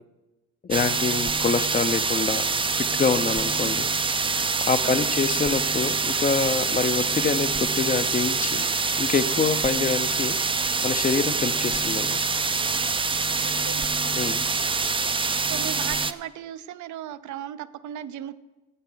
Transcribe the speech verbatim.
ఎలాంటి కొలెస్ట్రాల్ లేకుండా ఫిట్‌గా ఉన్నాననుకోండి. ఆ పని చేస్తున్నప్పుడు ఇంకా మరి ఒత్తిడి అనేది కొద్దిగా జయించి ఇంకా ఎక్కువగా పని చేయడానికి మన శరీరం హెల్ప్ చేస్తుందండి. హ్మ్. సో, మీ మాటని బట్టి చూస్తే మీరు క్రమం తప్పకుండా జిమ్‌కి